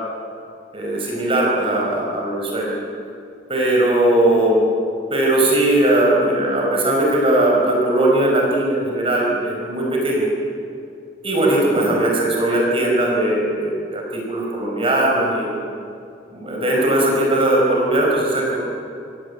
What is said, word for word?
eh, similar a, a Venezuela. Pero, pero sí, a, a pesar de que la, la colonia latina en general es muy pequeña, igualito pues había acceso, había tiendas de, de- de artículos colombianos y dentro de esas tiendas colombianas, entonces